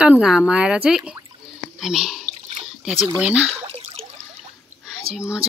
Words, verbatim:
ton घाम आएर चाहिँ हामी त्यहाँ चाहिँ गएन चाहिँ म